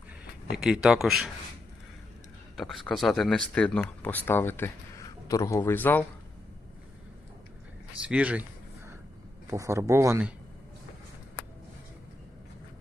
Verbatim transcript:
який також, так сказати, не стидно поставити в торговий зал. Свіжий, пофарбований.